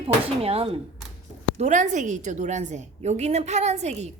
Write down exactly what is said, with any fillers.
보시면 노란색이 있죠. 노란색. 여기는 파란색이 있고